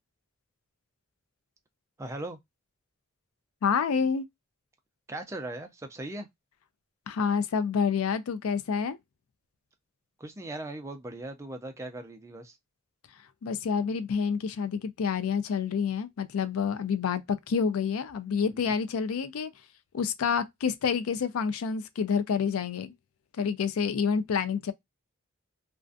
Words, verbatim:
हाँ, हेलो। हाय। क्या चल रहा है यार? सब सही है? हाँ, सब बढ़िया। तू कैसा है? कुछ नहीं यार, मैं भी बहुत बढ़िया। तू बता, क्या कर रही थी बस? बस यार, मेरी बहन की शादी की तैयारियां चल रही हैं। मतलब अ, अभी बात पक्की हो गई है। अब ये हम्म। तैयारी चल रही है कि उसका किस तरीके से फंक्शंस किधर करे जाएंगे, तरीके से इवेंट प्लानिंग चल।